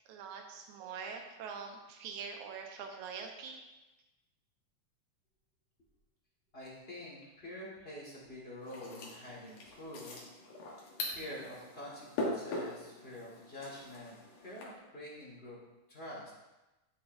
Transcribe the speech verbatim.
Lots more from fear or from loyalty? Fear of consequences, fear of judgment, fear of breaking group trust.